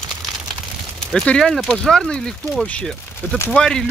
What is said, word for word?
Это реально пожарные или кто вообще? Это твари.